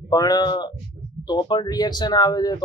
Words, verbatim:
પણ તો પણ રિએક્શન આવે છે.